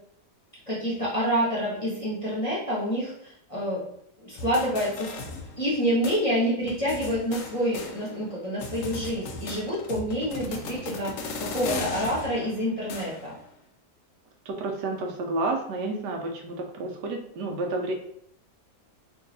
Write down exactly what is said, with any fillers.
каких-то ораторов из интернета, у них э, складывается их мнение, они перетягивают на свой, на, ну, как бы на свою жизнь и живут по мнению действительно какого-то оратора из интернета. Сто процентов согласна. Я не знаю, почему так происходит. Ну, в это время